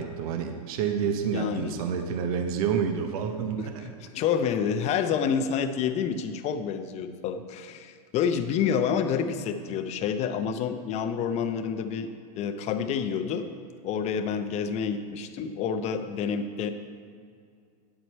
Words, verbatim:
Hani şey diyesin yani, yani insan etine benziyor muydu falan. Çok benziyor. Her zaman insan eti yediğim için çok benziyordu falan. Böyle hiç bilmiyorum ama garip hissettiriyordu. Şeyde Amazon yağmur ormanlarında bir e, kabile yiyordu. Oraya ben gezmeye gitmiştim. Orada denem, de,